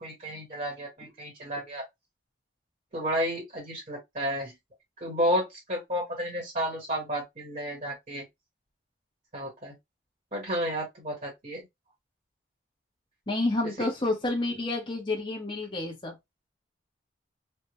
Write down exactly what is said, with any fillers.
कोई कहीं चला गया, कोई कहीं चला गया, तो बड़ा ही अजीब-सा लगता है। क बहुत क को पता नहीं सालों-साल बाद मिल रहे हैं जाके, ऐसा होता है। बट हाँ, याद तो बहुत आती है। नहीं, हम तो जैसे सोशल मीडिया के ज़रिए मिल गए सब।